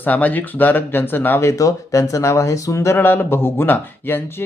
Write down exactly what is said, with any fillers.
सामाजिक सुधारक ज्यांचं नाव येतं त्यांचं नाव आहे सुंदरलाल बहुगुणा यांचे